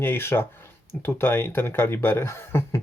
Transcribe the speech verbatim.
mniejsza tutaj ten kaliber